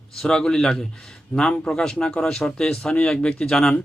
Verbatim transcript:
সূরাগুলি লাগে। নাম প্রকাশ না করার শর্তে স্থানীয় এক ব্যক্তি জানান,